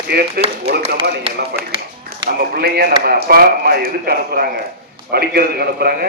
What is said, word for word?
கேட்டு ஒழுக்கமா நீங்க எல்லாம் படிக்கலாம். நம்ம பிள்ளைங்க நம்ம அப்பா அம்மா எதுக்கு அனுப்புறாங்க, படிக்கிறதுக்கு அனுப்புறாங்க,